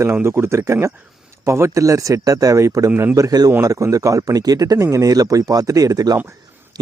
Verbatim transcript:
வந்து கொடுத்துருக்காங்க. Power tiller செட்டாக தேவைப்படும் நண்பர்கள் ஓனருக்கு வந்து கால் பண்ணி கேட்டுட்டு நீங்கள் நேரில் போய் பார்த்துட்டு எடுத்துக்கலாம்.